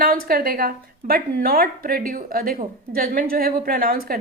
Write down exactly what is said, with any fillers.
pronounce कर देगा, but not produce, देखो जजमेंट जो है वो प्रोनाउंस कर